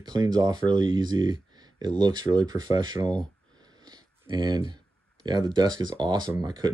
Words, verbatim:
It cleans off really easy. It looks really professional. And yeah, the desk is awesome. I couldn't